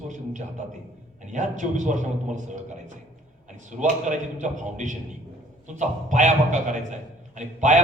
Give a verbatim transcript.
वर्ष तुमच्या हातात आहे आणि या चोवीस वर्षामध्ये तुम्हाला सगळं करायचं आहे आणि सुरुवात करायची तुमच्या फाउंडेशननी. तुमचा पाया पक्का करायचा आहे आणि पाया